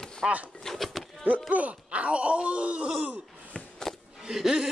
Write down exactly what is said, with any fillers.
Ah. Au.